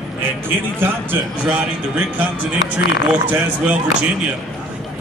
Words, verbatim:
And Kenny Compton riding the Rick Compton entry in North Tazewell, Virginia.